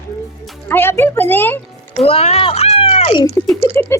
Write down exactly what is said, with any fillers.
Ay, apil pa ni. Wow! Ay!